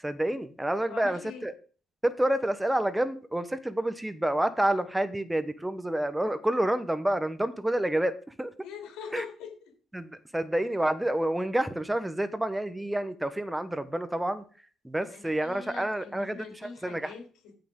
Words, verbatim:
صدقيني انا عايز اقول لك بقى، انا والله. سبت سبت ورقه الاسئله على جنب ومسكت البابل شيت بقى وقعدت اعلم حادي بادي رمز بقى كله راندم بقى، راندمت كل الاجابات. يا نهار أبيض. صد- صدقيني وعديت و- ونجحت مش عارف ازاي طبعا، يعني دي يعني توفيق من عند ربنا طبعا. بس بس يعني انا شا... انا انا انا لغايه دلوقتي مش عارف ازاي نجحت.